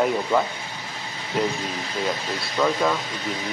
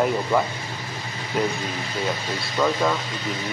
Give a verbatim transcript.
Or black. There's the V F three stroker with the